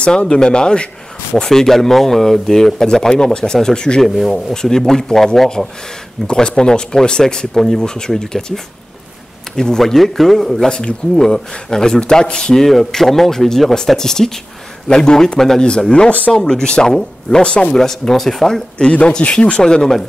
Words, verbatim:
de même âge. On fait également euh, des, pas des appareillements parce que c'est un seul sujet, mais on, on se débrouille pour avoir une correspondance pour le sexe et pour le niveau socio-éducatif. Et vous voyez que là, c'est du coup euh, un résultat qui est purement, je vais dire, statistique. L'algorithme analyse l'ensemble du cerveau, l'ensemble de l'encéphale, et identifie où sont les anomalies.